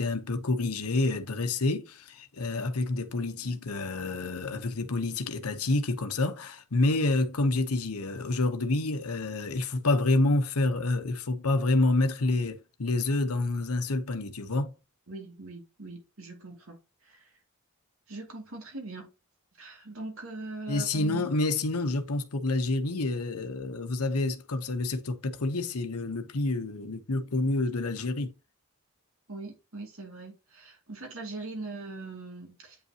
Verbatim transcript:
un peu corrigé, euh, dressé, euh, avec des politiques, euh, avec des politiques étatiques et comme ça. Mais euh, comme j'ai dit, euh, aujourd'hui, euh, il faut pas vraiment faire, euh, il faut pas vraiment mettre les, les œufs dans un seul panier, tu vois? Oui, oui, oui, je comprends. Je comprends très bien. Donc, Mais euh, sinon, mais sinon, je pense pour l'Algérie, euh, vous avez comme ça le secteur pétrolier, c'est le, le plus, euh, le plus connu de l'Algérie. oui, oui, c'est vrai. En fait, l'Algérie ne